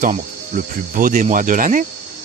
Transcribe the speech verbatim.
septembre, le plus beau des mois de l'année.